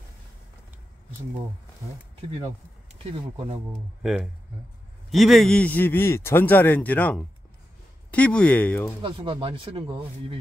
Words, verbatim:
무슨 뭐 어? 티비나 티비 볼 거나 뭐. 예. 어? 이백이십이 전자레인지랑 티비예요. 순간순간 많이 쓰는 거.